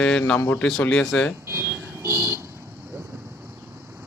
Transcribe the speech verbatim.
নামভৰ্তি চলি আছে।